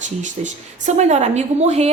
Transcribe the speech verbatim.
artistas. Seu melhor amigo morreu.